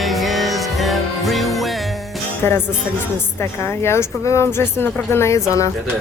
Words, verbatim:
Teraz dostaliśmy steka. Ja już powiem wam, że jestem naprawdę najedzona. Ja też.